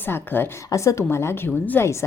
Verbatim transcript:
साखर असं तुम्हाला घेऊन जायचं